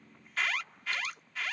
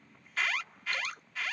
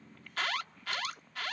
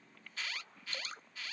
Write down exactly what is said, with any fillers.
(no speech)